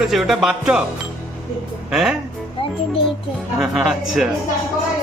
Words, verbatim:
ওটা বাথটব? হ্যাঁ, আচ্ছা।